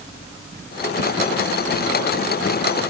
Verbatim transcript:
(no speech)